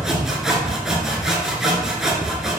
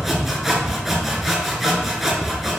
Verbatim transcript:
(no speech)